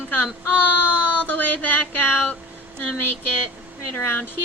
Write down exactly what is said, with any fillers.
Come all the way back out and make it right around here.